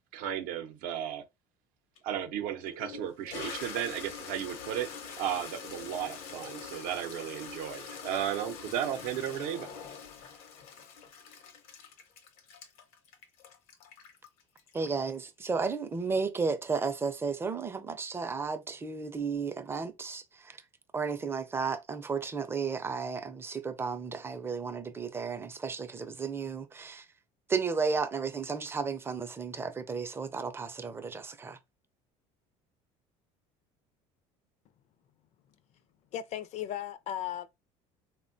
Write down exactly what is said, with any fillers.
kind of, uh, I don't know if you want to say customer appreciation event, I guess is how you would put it. Uh, that was a lot of fun, so that I really enjoyed. Uh, and I'll, with that, I'll hand it over to Ava. Hey guys, so I didn't make it to S S A, so I don't really have much to add to the event or anything like that. Unfortunately, I am super bummed. I really wanted to be there, and especially because it was the new the new layout and everything, so I'm just having fun listening to everybody. So with that, I'll pass it over to Jessica. Yeah, thanks, Eva. Uh,